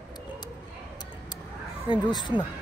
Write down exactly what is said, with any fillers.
నేను చూస్తున్నా.